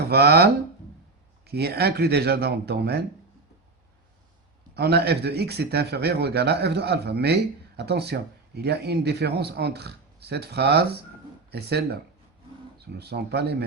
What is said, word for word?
intervalle qui est inclus déjà dans le domaine. On a f de x est inférieur ou égal à f de alpha. Mais, attention, il y a une différence entre cette phrase et celle-là. Ce ne sont pas les mêmes.